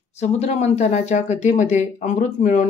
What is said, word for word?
समुद्र मंथनाच्या कथेमध्ये अमृत मिळवणे